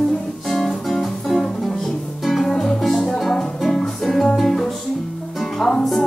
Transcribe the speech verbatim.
(no speech)